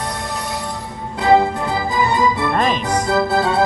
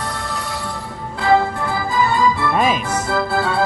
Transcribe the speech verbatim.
Nice.